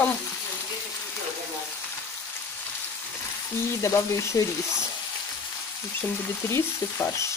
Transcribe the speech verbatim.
И добавлю еще рис. В общем, будет рис и фарш.